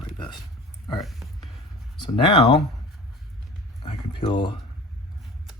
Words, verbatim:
like this. All right, so now I can peel